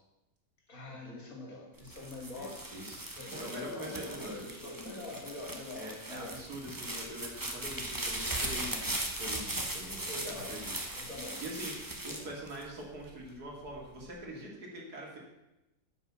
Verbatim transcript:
Ah, insomma, insomma il vostro. Insomma, è questo è assurdo E assim, os personagens são construídos de uma forma que você acredita que aquele cara fez.